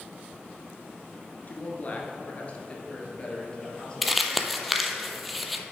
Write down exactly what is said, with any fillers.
More black, perhaps, if there is better.